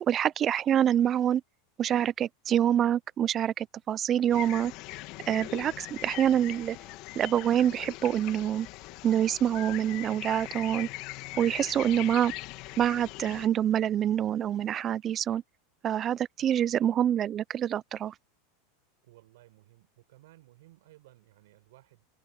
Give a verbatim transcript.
والحكي أحيانًا معهم، مشاركة يومك، مشاركة تفاصيل يومك، آآ بالعكس أحيانًا ال الأبوين بيحبوا إنه إنه يسمعوا من أولادهم، ويحسوا إنه ما ما عاد عندهم ملل منّن أو من أحاديثهم، فهذا كتير جزء مهم ل لكل الأطراف. والله مهم، وكمان مهم أيضًا يعني الواحد